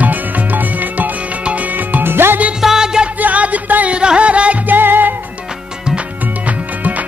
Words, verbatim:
जड़ी ताकत आज तई रह रह के